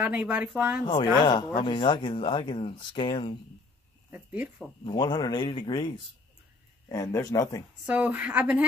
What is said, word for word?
Got anybody flying? The oh yeah, I mean I can I can scan. That's beautiful. one hundred eighty degrees, and there's nothing. So I've been.